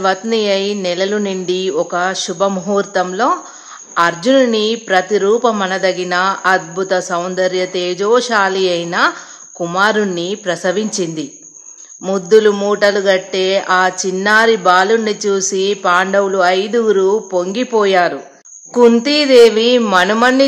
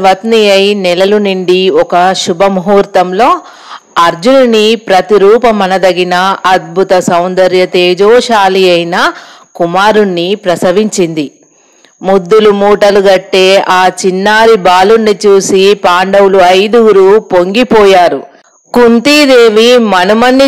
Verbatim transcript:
పత్ని అయి నెలలు నిండి ఒక శుభముహూర్తంలో అర్జునుని ప్రతిరూపమనదగిన అద్భుత సౌందర్య తేజోశాలి అయిన కుమారుణ్ణి ప్రసవించింది. ముద్దులు మూటలు గట్టే ఆ చిన్నారి బాలుణ్ణి చూసి పాండవులు ఐదుగురు పొంగిపోయారు. కుంతీదేవి మనుమణ్ణి